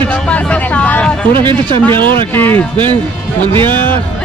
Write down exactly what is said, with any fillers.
Pura gente chambeadora aquí, ¿ven? Buen día.